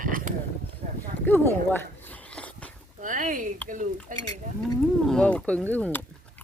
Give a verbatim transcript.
cứ hùngว่ะเฮ้ยกระดูกตั้งนี้นะว้าวพึ่งคือหง